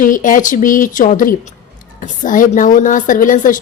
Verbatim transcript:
H બી ચૌધરી સાહેબ નાઓના surveillance